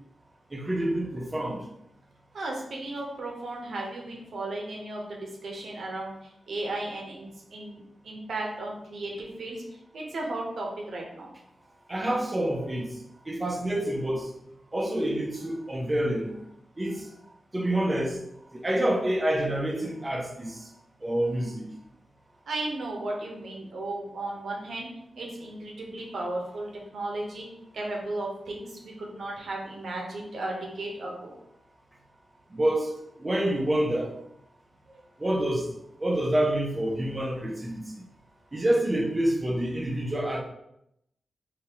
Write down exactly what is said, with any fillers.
incredibly profound. Uh, speaking of profound, have you been following any of the discussion around A I and its in, impact on creative fields? It's a hot topic right now. I have some of it. It's fascinating, but also a little unveiling. It's, to be honest, the idea of A I generating art is or music. I know what you mean. Oh, on one hand, it's incredibly powerful technology capable of things we could not have imagined a decade ago. But when you wonder, what does what does that mean for human creativity? Is there still a place for the individual